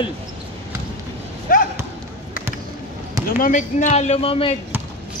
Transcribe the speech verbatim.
Lumamig na, lumamig.